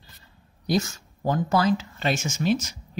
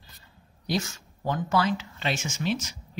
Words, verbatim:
If one point rises means